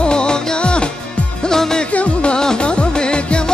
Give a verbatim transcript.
No me quema, no me quema.